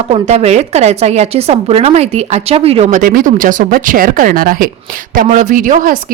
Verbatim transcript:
कोणत्या वेळेत करायचा याची संपूर्ण माहिती आजच्या व्हिडिओमध्ये मी तुमच्यासोबत शेअर करणार आहे। त्यामुळे व्हिडिओ हा